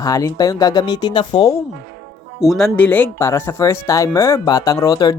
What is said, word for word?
Mahalin pa yung gagamitin na foam. Unang dilig para sa first timer, batang rotor